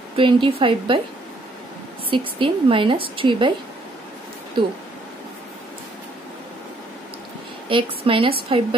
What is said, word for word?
twenty-five by sixteen minus three by two. X minus five by